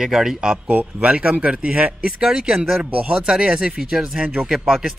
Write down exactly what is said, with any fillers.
ये गाड़ी आपको वेलकम करती है। इस गाड़ी के अंदर बहुत सारे ऐसे फीचर्स हैं जो कि पाकिस्तान